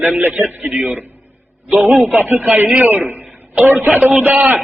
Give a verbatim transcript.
Memleket gidiyor. Doğu batı kaynıyor. Orta Doğu'da